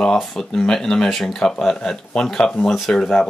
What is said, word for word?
off with the, in the measuring cup at, at one cup and one third of apple